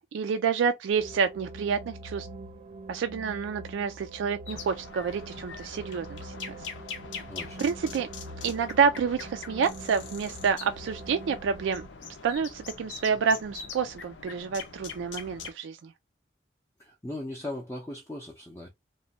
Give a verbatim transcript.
Или даже отвлечься от неприятных чувств. Особенно, ну, например, если человек не хочет говорить о чем-то серьезном сейчас. В Точно. принципе, иногда привычка смеяться вместо обсуждения проблем становится таким своеобразным способом переживать трудные моменты в жизни. Ну, не самый плохой способ, согласен.